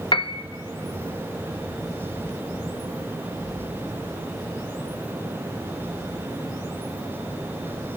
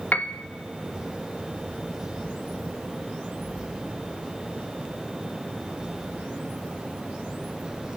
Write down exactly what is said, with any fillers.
(no speech)